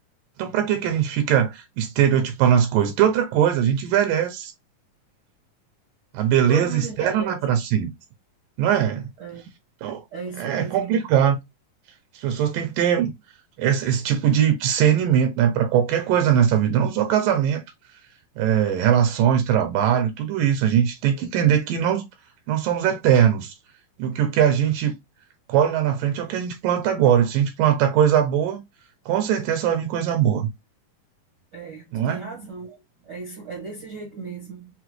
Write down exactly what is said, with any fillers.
Então, para que que a gente fica estereotipando as coisas? Tem outra coisa, a gente envelhece. A beleza Tudo externa não é para envelhece. sempre, não é? É, Então, é isso é mesmo. complicado. As pessoas têm que ter esse, esse tipo de discernimento, né? Para qualquer coisa nessa vida, não só casamento, é, relações, trabalho, tudo isso. A gente tem que entender que nós não somos eternos. E o que, o que a gente colhe lá na frente é o que a gente planta agora. E se a gente plantar coisa boa, com certeza vai vir coisa boa, É, tu não tem é? razão. É isso, é desse jeito mesmo.